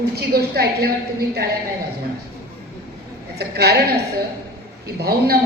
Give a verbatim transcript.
पुढची गोष्ट ऐकल्यावर तुम्ही टाळ्या नाही वाजवणार. याचं कारण असं की भाऊंना